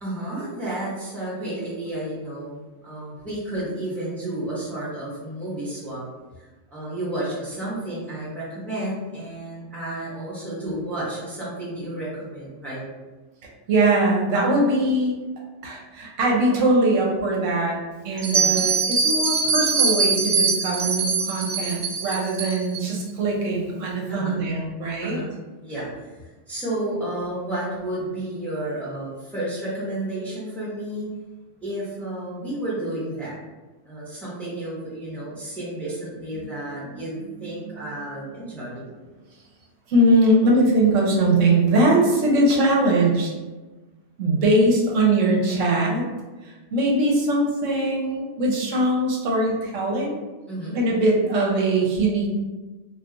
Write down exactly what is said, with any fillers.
Uh-huh, that's a great idea, you know. Uh, we could even do a sort of a movie swap. Uh, you watch something I recommend, and I also do watch something you recommend, right? Yeah, that would be, I'd be totally up for that. And uh, it's a more personal way to discover new content rather than just clicking on the Uh-huh. thumbnail, right? Uh-huh. Yeah. So, uh, what would be your uh, first recommendation for me if uh, we were doing that? Uh, something you've you know seen recently that you'd think I'd enjoy. Hmm, let me think of something. That's a good challenge. Based on your chat, maybe something with strong storytelling Mm-hmm. and a bit of a unique